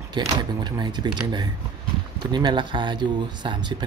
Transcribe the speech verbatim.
แกะให้เป็นว่าทำไมจะเป็นจังไดตัวนี้แม่ราคาอยู่สามสิบ